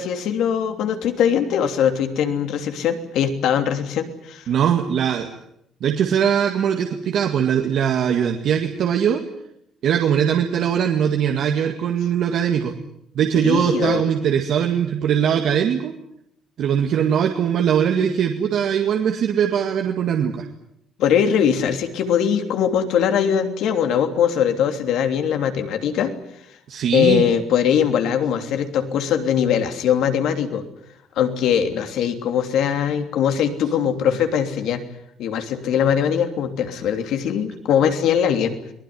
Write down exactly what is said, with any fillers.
así decirlo, cuando estuviste ahí antes o solo estuviste en recepción? Ahí estaba en recepción. No, la, de hecho eso era como lo que te explicaba, pues la, la ayudantía que estaba yo era como netamente laboral, no tenía nada que ver con lo académico. De hecho yo sí, estaba como interesado en, por el lado académico, pero cuando me dijeron no, es como más laboral, yo dije, puta, igual me sirve para ganar unas lucas. Podríais revisar si es que podéis como postular ayudantía, bueno, a vos como sobre todo se te da bien la matemática, Sí, eh, podréis en volada como hacer estos cursos de nivelación matemático, aunque no sé y cómo sea, cómo seas tú como profe para enseñar. Igual siento que la matemática es como un tema súper difícil, como va a enseñarle a alguien.